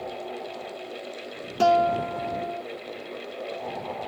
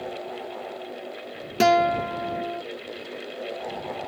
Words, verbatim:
(no speech)